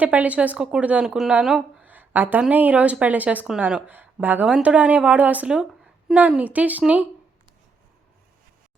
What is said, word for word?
పెళ్లి చేసుకోకూడదు అనుకున్నానో అతన్నే ఈరోజు పెళ్లి చేసుకున్నాను. భగవంతుడు అనేవాడు అసలు నా నితీష్ని